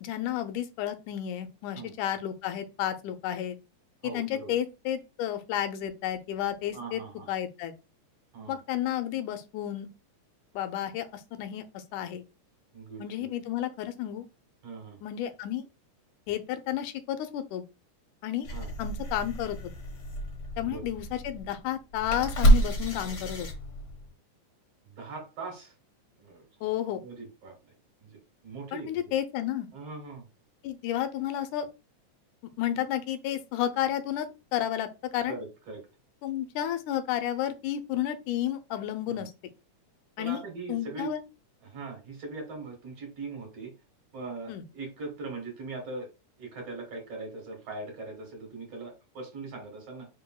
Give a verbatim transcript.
ज्यांना अगदीच कळत नाहीये, मग असे हां. चार लोकं आहेत, पाच लोकं आहेत, की हो, त्यांचे बरोबर. तेच-तेच अ, फ्लॅग्स येतायत किंवा हां, तेच-तेच हां, हां. चुका येतायत. मग हां. त्यांना अगदी बसवून, "बाबा हे असं नाही, असं आहे." गुड, म्हणजे हे गुड. मी तुम्हाला खरं सांगू, हां, हां. म्हणजे आम्ही हे तर त्यांना शिकवतच होतो आणि हां. आमचं काम करत होतो. त्यामुळे बरं. दिवसाचे दहा तास आम्ही बसून काम करत होतो. दहा तास? अ, हो, हो. अरे बापरे! म्हणजे मोठी पण आहे म्हणजे की ती. तेच आहे ना, हां, हां, हां. की जेव्हा तुम्हाला असं म म्हणतात ना, की ते सहकार्यातूनच करावं लागतं कारण करेक्ट, करेक्ट. तुमच्या सहकार्यावर ती पूर्ण टीम अवलंबून हां. असते पण आणि आता ही सगळी तुमच्यावर हां, ही सगळी आता मग तुमची टीम होती. अ, हं. एकत्र म्हणजे तुम्ही आता एखाद्याला काही करायचं असेल, फायर्ड करायचं असेल, तर तुम्ही त्याला पर्सनली सांगत असाल ना?